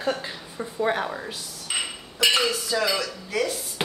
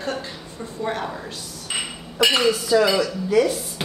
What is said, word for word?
cook for four hours. Okay, so this